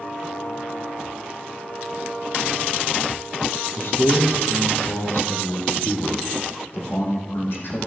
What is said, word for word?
The story is told as a village hero, performing